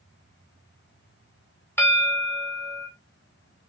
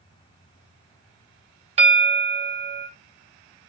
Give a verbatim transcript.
(no speech)